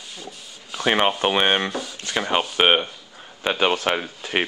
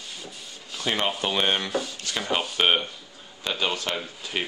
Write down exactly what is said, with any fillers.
clean off the limb. It's going to help the that double-sided tape